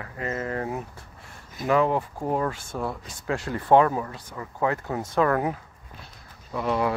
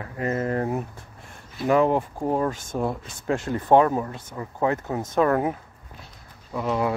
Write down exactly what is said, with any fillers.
And now, of course, uh, especially farmers are quite concerned uh,